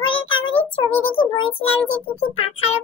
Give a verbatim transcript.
ছবি দেখে বলছিলাম যে কি কি পাখার